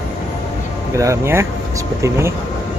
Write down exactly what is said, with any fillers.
Ke dalamnya seperti ini.